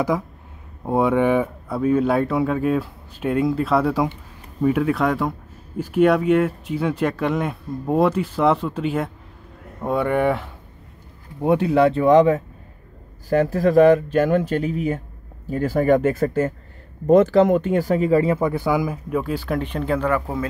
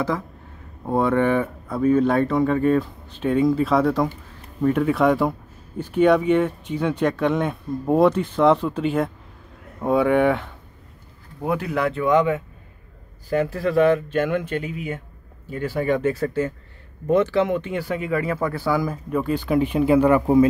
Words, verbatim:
था। और अभी लाइट ऑन करके स्टीयरिंग दिखा देता हूँ, मीटर दिखा देता हूँ। इसकी आप ये चीज़ें चेक कर लें, बहुत ही साफ़ सुथरी है और बहुत ही लाजवाब है। सैंतीस हज़ार जेनवन चली हुई है ये, जैसा कि आप देख सकते हैं। बहुत कम होती हैं इस तरह की गाड़ियाँ पाकिस्तान में जो कि इस कंडीशन के अंदर आपको मिल